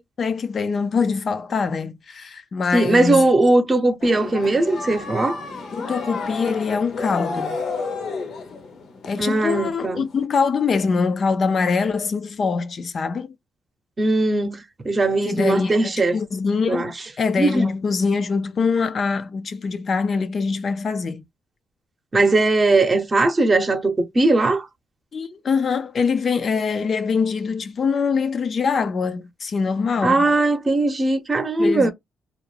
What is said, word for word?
É que daí não pode faltar, né? Sim, mas o, Mas o tucupi é o que mesmo que você ia falar? o tucupi, ele é um caldo. É tipo Ah, um, tá. um um caldo mesmo, é um caldo amarelo, assim, forte, sabe? Hum, eu já vi Que isso no daí a gente MasterChef, eu cozinha, acho. é, daí a gente cozinha junto com a, a- o tipo de carne ali que a gente vai fazer. Mas é, é fácil de achar tucupi lá? Aham, ele vem, é, ele é vendido tipo num litro de água, assim, normal. Ah, entendi. Eles, Caramba.